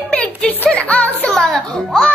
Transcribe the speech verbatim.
Bektirsen alsın bana.